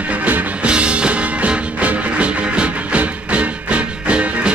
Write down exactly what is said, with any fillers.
(no speech)